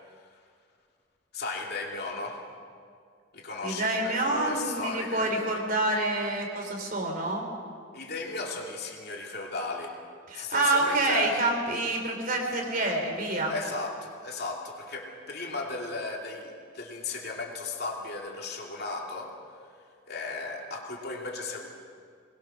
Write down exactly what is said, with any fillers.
Sai i daimyo? Li conosci? I daimyo mi li puoi ricordare cosa sono? I daimyo sono i signori feudali. Ah, ok, i, campi, i proprietari terrieri, via. Esatto, esatto, perché prima del, dell'insediamento stabile dello shogunato, eh, a cui poi invece si